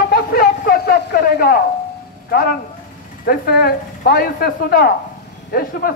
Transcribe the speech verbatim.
आपस में आपको जज करेगा। कारण जैसे बाइस से सुना यीशु